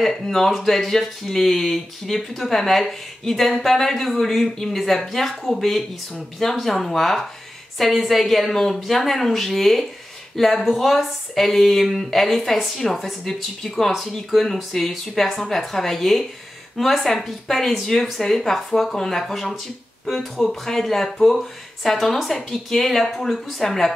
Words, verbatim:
Non, je dois dire qu'il est, qu'il est plutôt pas mal. Il donne pas mal de volume, il me les a bien recourbés, ils sont bien bien noirs. Ça les a également bien allongés. La brosse, elle est, elle est facile, en fait c'est des petits picots en silicone donc c'est super simple à travailler. Moi ça me pique pas les yeux, vous savez parfois quand on approche un petit peu trop près de la peau, ça a tendance à piquer. Là pour le coup ça me l'a